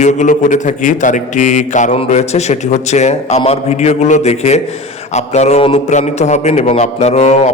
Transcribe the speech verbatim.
ভিডিওগুলো করে থাকি তার একটি কারণ রয়েছে, সেটি হচ্ছে আমার ভিডিওগুলো দেখে আপনারাও অনুপ্রাণিত হবেন এবং আপনারাও